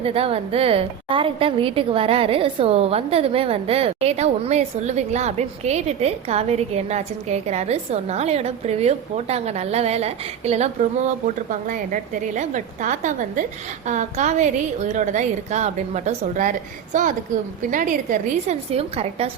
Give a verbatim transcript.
இதுதான் வந்து டைரக்டா வீட்டுக்கு வராரு. சோ வந்ததுமே வந்து கேட்டா உண்மையை சொல்லுவீங்களா அப்படின்னு கேட்டுட்டு காவேரிக்கு என்ன ஆச்சுன்னு கேட்கிறாரு. ஸோ நாளையோட ப்ரிவியூ போட்டாங்க, நல்ல வேலை, இல்லைன்னா ப்ரோமோவா போட்டிருப்பாங்களா என்னன்னு தெரியல. பட் தாத்தா வந்து காவேரி உயிரோட தான் இருக்கா அப்படின்னு மட்டும் சொல்றாரு. ஸோ அதுக்கு பின்னாடி இருக்க ரீசன்ஸையும் கரெக்டா